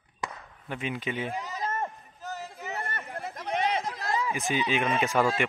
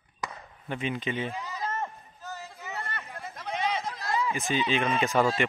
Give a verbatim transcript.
नवीन के लिए इसी एक रन के साथ होते